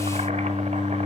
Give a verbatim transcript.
(no speech)